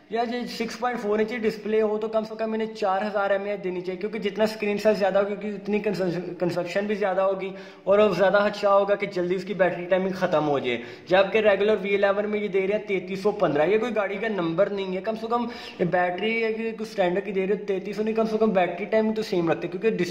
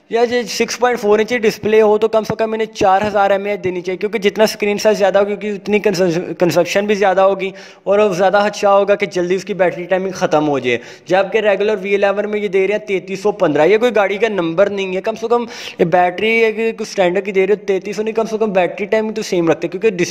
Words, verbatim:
या जो six point four inch display हो तो कम से कम इन्हें चार हज़ार एम ए एच देनी चाहिए, क्योंकि जितना स्क्रीन साइज ज़्यादा होगी क्योंकि उतनी कंजप्शन भी ज़्यादा होगी और ज़्यादा अच्छा होगा कि जल्दी उसकी बैटरी टाइमिंग ख़त्म हो जाए। जबकि रेगुलर वी इलेवन में ये दे रहे हैं तैंतीस सौ पंद्रह, ये कोई गाड़ी का नंबर नहीं है। कम से कम बैटरी कुछ स्टैंडर्ड की दे रहे हो तैंतीस सौ नहीं, कम से कम बैटरी टाइमिंग तो सेम रखते हैं, क्योंकि